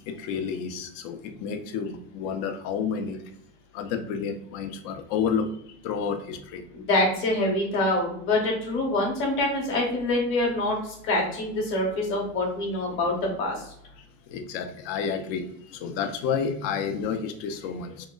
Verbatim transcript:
It really is. So it makes you wonder how many other brilliant minds were overlooked throughout history. That's a heavy thought, but a true one. Sometimes I feel like we are not scratching the surface of what we know about the past. Exactly, I agree. So that's why I enjoy history so much.